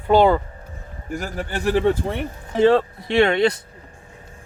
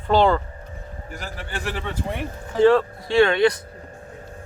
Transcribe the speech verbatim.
floor. Is it in the, is it in between? Yep, here, yes.